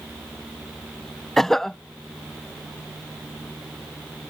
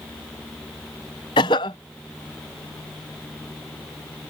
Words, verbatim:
(no speech)